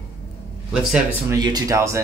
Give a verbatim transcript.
Live service from the year two thousand.